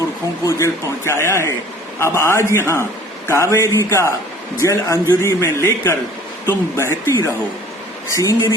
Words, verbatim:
पुरखों को जल पहुंचाया है, अब आज यहाँ कावेरी का जल अंजलि में लेकर तुम बहती रहो। सिंगरी